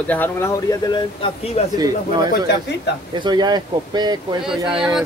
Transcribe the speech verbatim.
Dejaron las orillas de aquí, así sí, no, con chapita. Es, eso ya es copeco, eso, eso ya, ya es